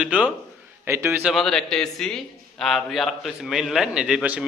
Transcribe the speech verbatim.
দুটো এইটা হচ্ছে আমাদের একটা এসি আর আরেকটা হচ্ছে মেইন লাইন, এই যে পাশে